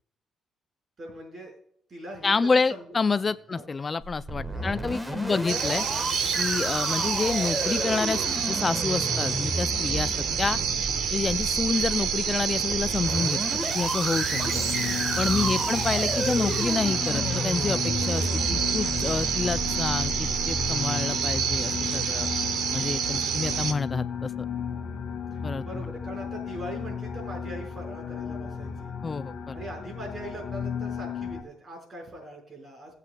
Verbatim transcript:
तर म्हणजे तिला हे जर त्यामुळे सम समजत हां. नसेल, मला पण असं वाटतं. कारण का मी खूप बघितलंय, की अ, म्हणजे जे नोकरी करणाऱ्या जे सासू असतात, म्हणजे त्या स्त्रिया असतात, त्या म्हणजे ज्यांची सून जर नोकरी करणारी असेल, तिला समजून घेतात, की असं होऊ शकतं. पण मी हे पण पाहिलं, की ज्या नोकरी नाही करत, मग त्यांची अपेक्षा असते, की तूच अ, तिलाच सांग, की तेच सांभाळलं पाहिजे, असं सगळं. म्हणजे तुम्ही आता म्हणत आहात तसं. बरोबर तुम्ही बरोबर आहे. कारण आता दिवाळी म्हटली तर माझी आई फराळ करायला बसायची हो, हो. बरोबर. आणि आधी माझी आई लग्नानंतर सारखी विचारायची, "आज काय फराळ केला? आज"